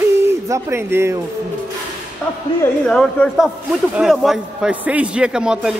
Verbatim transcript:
Ih, desaprendeu. Tá frio ainda, porque hoje tá muito frio ah, a moto. Faz, faz seis dias que a moto tá ali.